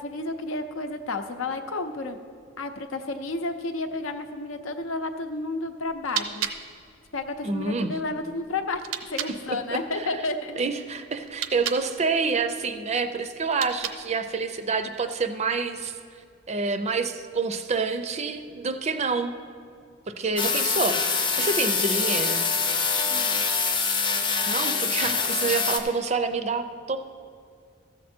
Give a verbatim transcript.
feliz eu queria coisa tal. Você vai lá e compra. Ai, pra estar feliz eu queria pegar minha família toda e levar todo mundo pra baixo. Você pega a tua família hum. toda e leva todo mundo pra baixo. Você gostou, né? Eu gostei, assim, né? Por isso que eu acho que a felicidade pode ser mais, é, mais constante do que não. Porque já pensou? Você tem muito dinheiro? Não, porque você ia falar pra você, olha, me dá... Tô